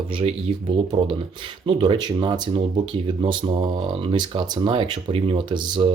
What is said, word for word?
вже їх було продано. Ну, до речі, на ці ноутбуки відносно низька ціна, якщо порівнювати з